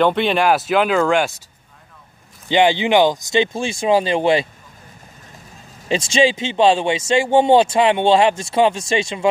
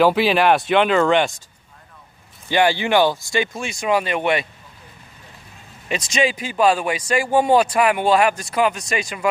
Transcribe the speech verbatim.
Don't be an ass. You're under arrest. I know. Yeah, you know. State police are on their way. Okay. It's J P, by the way. Say it one more time and we'll have this conversation.